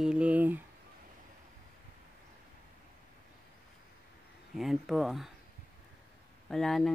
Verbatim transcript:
Pili. Ayan po. Wala nang